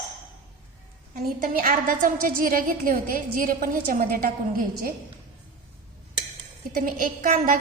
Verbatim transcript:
आणि इथं मी अर्धा चमचा जिरे घेतले होते, जिरे पण ह्याच्यामध्ये टाकून घ्यायचे. इथं मी एक कांदा